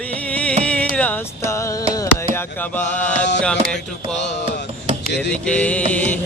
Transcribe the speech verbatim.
রাস্তা আঁকা বাঁকা মেঠো পথ যেদিকে